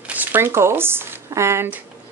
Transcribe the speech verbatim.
sprinkles, and